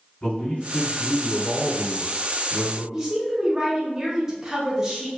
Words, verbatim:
Beliefs in food revolve, or when You seem to be writing merely to cover the sheep